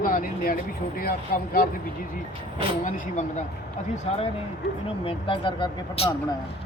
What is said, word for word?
ਨਿਆਣੇ ਵੀ ਛੋਟੇ ਆ, ਕੰਮਕਾਰ ਤੇ ਬਿਜੀ ਸੀ, ਢੋਂਗਾ ਨਹੀਂ ਸੀ ਮੰਗਦਾ। ਅਸੀਂ ਸਾਰਿਆਂ ਨੇ ਇਹਨੂੰ ਮਿਹਨਤਾਂ ਕਰ ਕਰਕੇ ਪ੍ਰਧਾਨ ਬਣਾਇਆ।